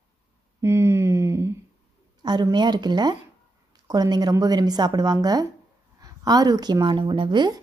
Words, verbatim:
அருமையாக இருக்குல்ல? குழந்தைங்க ரொம்ப விரும்பி சாப்பிடுவாங்க. ஆரோக்கியமான உணவு,